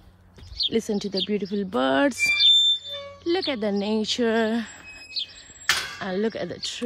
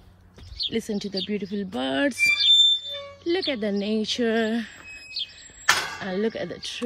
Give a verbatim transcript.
Listen to the beautiful birds. Look at the nature. And look at the tree.